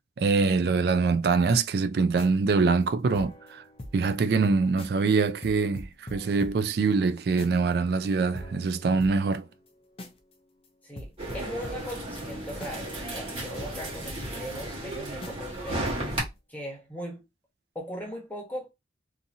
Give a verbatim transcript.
Eh, lo de las montañas que se pintan de blanco, pero fíjate que no, no sabía que fuese posible que nevara en la ciudad. Eso está aún mejor. Sí, es un acontecimiento raro. O sea, yo acá con mis primos, ellos me comentan que es muy, ocurre muy poco,